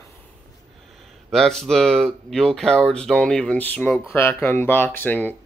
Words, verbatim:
That's the "You'll Cowards Don't Even Smoke Crack" unboxing